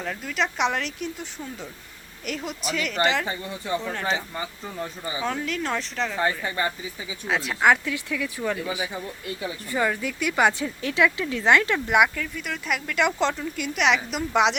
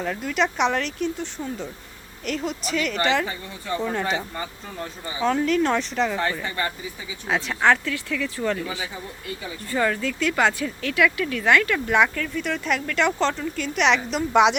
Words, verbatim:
Colour, দুইটা কালারই কিন্তু সুন্দর। এই হচ্ছে এটার কোনাটা মাত্র নয়শো টাকা, অনলি নয়শো টাকা করে। সাইজ থাকবে আটত্রিশ থেকে চুয়াল্লিশ। আচ্ছা আটত্রিশ থেকে চুয়াল্লিশ। এবার দেখাবো এই কালেকশন। দেখতেই পাচ্ছেন এটা একটা ডিজাইন, এটা ব্ল্যাক এর ভিতরে থাকবে, এটাও কটন কিন্তু একদম বাজে